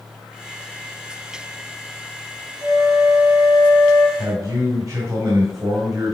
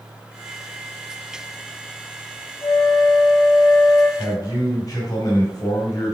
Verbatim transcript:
Have you gentlemen informed your